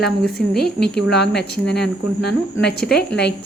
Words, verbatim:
ఇలా ముగిసింది. మీకు ఈ వ్లాగ్ నచ్చిందని అనుకుంటున్నాను. నచ్చితే లైక్